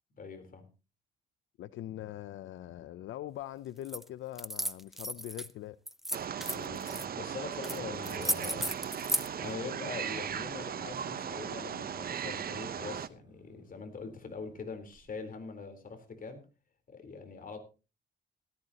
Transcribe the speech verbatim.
ايوه فاهم. لكن آه، لو بقى عندي فيلا وكده انا مش هربي غير كلاب. بس انا فاكر هيبقى يعني يوم ما يبقى معايا فلوس ويبقى انا مثلا ايه خلاص، يعني زي ما انت قلت في الاول كده، مش شايل هم انا صرفت كام، يعني على